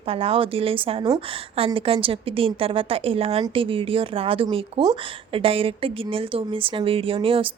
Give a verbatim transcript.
అలా వదిలేసాను. అందుకని చెప్పి దీని తర్వాత ఎలాంటి వీడియో రాదు మీకు, డైరెక్ట్ గిన్నెలు తోమేసిన వీడియోనే వస్తుంది.